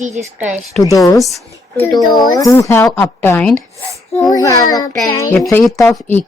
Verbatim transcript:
Jesus Christ. To those, to those who have obtained, who have obtained a faith of equal